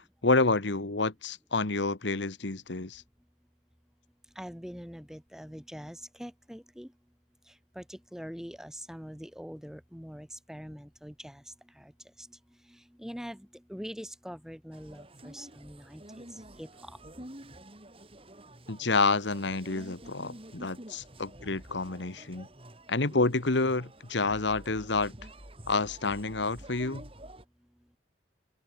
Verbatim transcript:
What about you? What's on your playlist these days? I've been on a bit of a jazz kick lately, particularly uh, some of the older, more experimental jazz artists. And I've d- rediscovered my love for some nineties hip hop. Jazz and nineties hip hop. That's a great combination. Any particular jazz artists that are standing out for you?